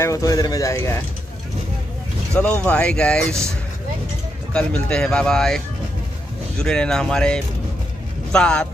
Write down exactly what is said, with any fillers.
वो थोड़ी देर में जाएगा। चलो भाई गाइस, कल मिलते हैं, बाय बाय। जुड़े रहना हमारे साथ।